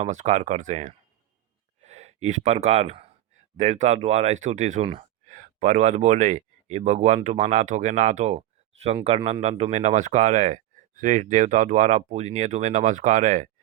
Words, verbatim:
नमस्कार करते हैं। इस प्रकार देवता द्वारा स्तुति सुन पर्वत बोले, ये भगवान तुम अनाथों के नाथ हो, शंकर नंदन तुम्हें नमस्कार है। श्रेष्ठ देवता द्वारा पूजनीय तुम्हें नमस्कार है।